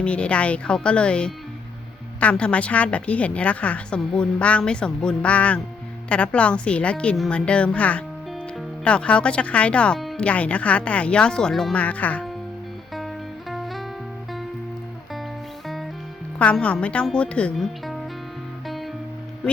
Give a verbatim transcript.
มีใดๆเขาก็เลยตามธรรมชาติแบบที่เห็นนี่แหละค่ะสมบูรณ์บ้างไม่สมบูรณ์บ้างแต่รับรองสีและกลิ่นเหมือนเดิมค่ะดอกเขาก็จะคล้ายดอกใหญ่นะคะแต่ย่อส่วนลงมาค่ะความหอมไม่ต้องพูดถึง